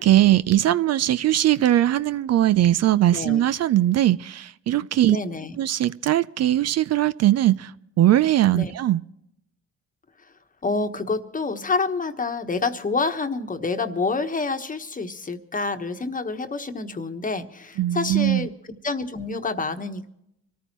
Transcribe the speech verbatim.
짧게 이삼 분씩 휴식을 하는 거에 대해서 말씀을 네. 하셨는데 이렇게 이삼 네네. 분씩 짧게 휴식을 할 때는 뭘 해야 네. 하나요? 어 그것도 사람마다 '내가 좋아하는 거 내가 뭘 해야 쉴 수 있을까.'를 생각을 해 보시면 좋은데 음. 사실 극장의 종류가 많으니